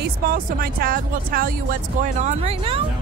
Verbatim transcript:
Baseball, so my dad will tell you what's going on right now.